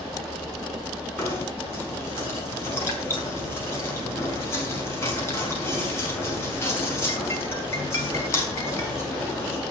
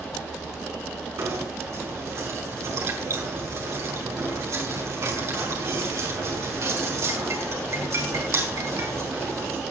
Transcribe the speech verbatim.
(no speech)